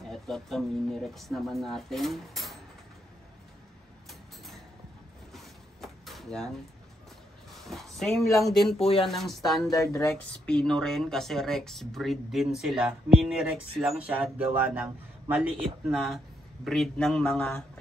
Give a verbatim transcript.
Ito, ito, mini Rex naman natin. Yan. Same lang din po yan ng standard Rex Pino rin kasi Rex breed din sila. Mini Rex lang siya at gawa ng maliit na breed ng mga